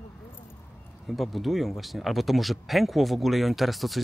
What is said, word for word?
Chyba budują właśnie. Albo to może pękło w ogóle i oni teraz to coś